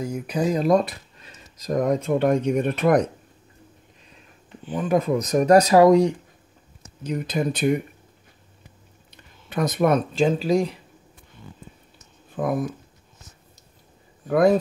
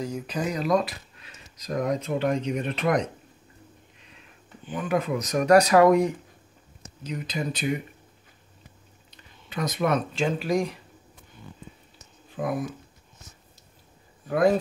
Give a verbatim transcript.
the U K a lot, so I thought I'd give it a try. Wonderful. So that's how we you tend to transplant gently from drying